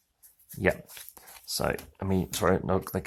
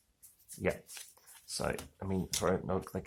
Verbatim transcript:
Yeah. So, I mean, sorry, no, like